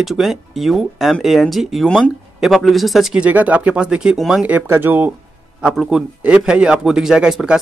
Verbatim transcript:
चुके हैं, you M A N G, Umang app. आप लोग जैसे सर्च कीजिएगा तो आपके पास देखिए उमंग ऐप का जो आप लोग को ऐप है ये आपको दिख जाएगा इस प्रकार।